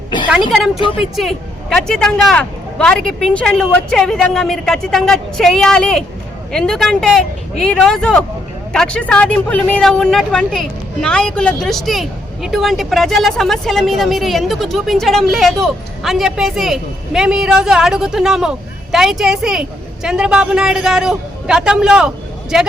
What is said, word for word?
కనికరం చూపించి ఖచ్చితంగా వారికి పింఛన్లు వచ్చే విధంగా మీరు ఖచ్చితంగా చేయాలి. ఎందుకంటే ఈరోజు కక్ష సాధింపుల మీద ఉన్నటువంటి నాయకుల దృష్టి ఇటువంటి ప్రజల సమస్యల మీద మీరు ఎందుకు చూపించడం లేదు అని చెప్పేసి మేము ఈరోజు అడుగుతున్నాము. దయచేసి చంద్రబాబు నాయుడు గారు గతంలో